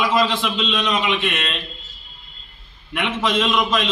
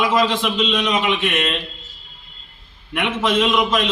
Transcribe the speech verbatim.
పాలకవర్గ సభ్యుల్లోనే ఒకళ్ళకి నెలకు పదివేల రూపాయలు